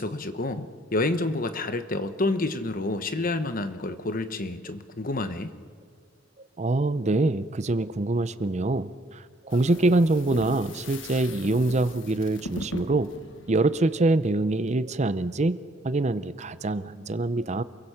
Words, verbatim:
있어 가지고 여행 정보가 다를 때 어떤 기준으로 신뢰할 만한 걸 고를지 좀 궁금하네. 아, 네. 그 점이 궁금하시군요. 공식 기관 정보나 실제 이용자 후기를 중심으로 여러 출처의 내용이 일치하는지 확인하는 게 가장 안전합니다.